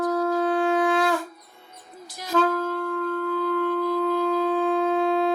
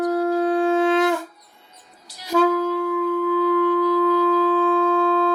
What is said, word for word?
(no speech)